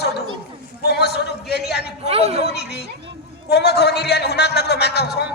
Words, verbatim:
कोमो सोडून गेली आणि कोमो घेऊन दिली कोमो घेऊन दिली आणि हुनाक लागलो माका